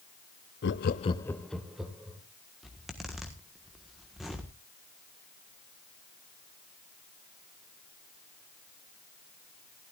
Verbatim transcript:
(no speech)